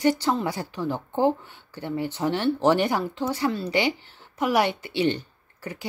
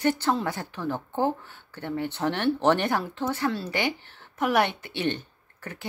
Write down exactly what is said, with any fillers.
세척 마사토 넣고, 그 다음에 저는 원예상토 삼 대, 펄라이트 일, 그렇게